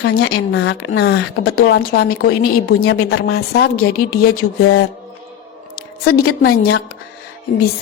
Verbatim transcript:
makannya enak. Nah, kebetulan suamiku ini ibunya pintar masak, jadi dia juga sedikit banyak bisa